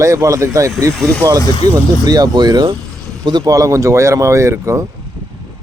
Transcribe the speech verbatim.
பழைய பாலத்துக்கு தான் இப்படி, புது பாலத்துக்கு வந்து ஃப்ரீயாக போயிடும். புது பாலம் கொஞ்சம் உயரமாகவே இருக்கும்.